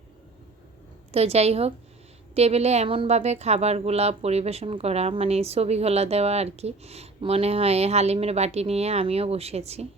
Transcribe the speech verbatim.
তো যাই হোক, টেবিলে এমনভাবে খাবারগুলা পরিবেশন করা, মানে ছবিগুলা দেওয়া আর কি, মনে হয় হালিমের বাটি নিয়ে আমিও বসেছি।